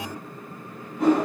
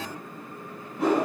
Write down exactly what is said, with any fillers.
(no speech)